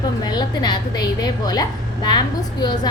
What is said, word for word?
ഇപ്പം വെള്ളത്തിനകത്ത് ഇതേപോലെ bamboo squeeze